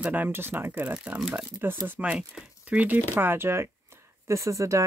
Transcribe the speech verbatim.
but I'm just not good at them. But this is my three D project. This is a die